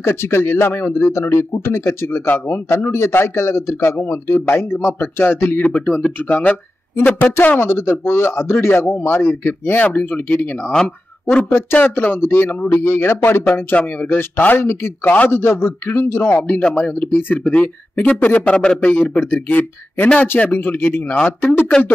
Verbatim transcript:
கட்சிகள் எல்லாமே வந்துட்டு தன்னுடைய கூட்டணி கட்சிகளுக்காகவும் தன்னுடைய தாய் கழகத்திற்காகவும் வந்துட்டு பயங்கரமா பிரச்சாரத்தில் ஈடுபட்டு வந்துட்டு இருக்காங்க. இந்த பிரச்சாரம் வந்துட்டு தற்போது அதிரடியாகவும் மாறி இருக்கு. ஏன் அப்படின்னு சொல்லி கேட்டீங்கன்னா, ஒரு பிரச்சாரத்துல வந்துட்டு நம்மளுடைய எடப்பாடி பழனிசாமி அவர்கள் ஸ்டாலினுக்கு காது தவ்வு கிழிஞ்சிரும் அப்படின்ற மாதிரி வந்துட்டு பேசியிருப்பது மிகப்பெரிய பரபரப்பை ஏற்படுத்தியிருக்கு. என்னாச்சு அப்படின்னு சொல்லி கேட்டீங்கன்னா, திண்டுக்கல்